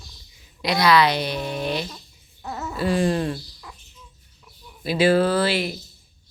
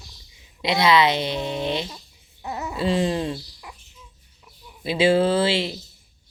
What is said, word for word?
ในไทยอืมดู